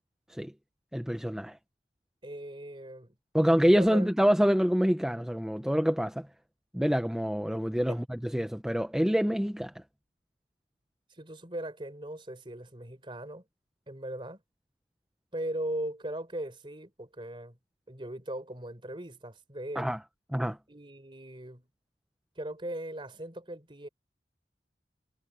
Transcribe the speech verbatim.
Sí, el personaje. Eh, Porque aunque ellos son, está basado en algo mexicano, o sea, como todo lo que pasa, ¿verdad? Como los días de los muertos y eso, pero él es mexicano. si tú supieras que no sé si él es mexicano, en verdad, pero creo que sí, porque yo he visto como entrevistas de él Ajá, ajá. y creo que el acento que él tiene